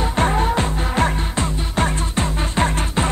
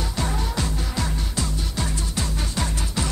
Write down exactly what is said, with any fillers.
(no speech)